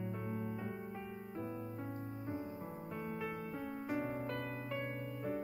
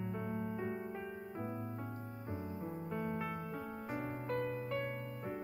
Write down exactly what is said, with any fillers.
(no speech)